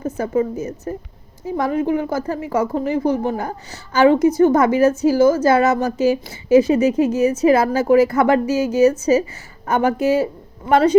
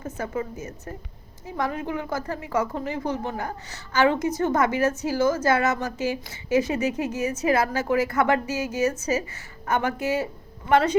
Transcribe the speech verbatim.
Support দিয়েছে। এই মানুষগুলোর কথা আমি কখনোই ভুলবো না। আরও কিছু ভাবিরা ছিল যারা আমাকে এসে দেখে গিয়েছে, রান্না করে খাবার দিয়ে গিয়েছে, আমাকে মানসিক